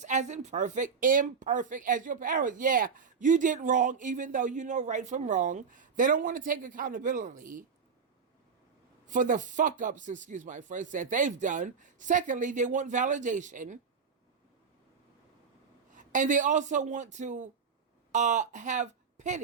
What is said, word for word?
as imperfect, imperfect as your parents. Yeah, you did wrong, even though you know right from wrong. They don't want to take accountability for the fuck-ups, excuse my French, that they've done. Secondly, they want validation. And they also want to uh, have